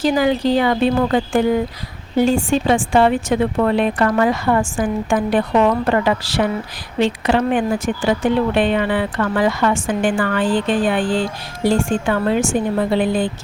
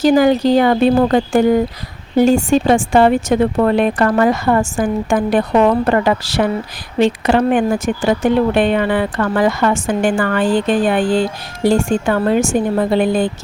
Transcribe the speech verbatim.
ക്ക് നൽകിയ അഭിമുഖത്തിൽ ലിസി പ്രസ്താവിച്ചതുപോലെ കമൽഹാസൻ തൻ്റെ ഹോം പ്രൊഡക്ഷൻ വിക്രം എന്ന ചിത്രത്തിലൂടെയാണ് കമൽഹാസൻ്റെ നായികയായി ലിസി തമിഴ് സിനിമകളിലേക്ക്